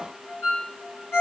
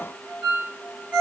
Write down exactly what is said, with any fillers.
(no speech)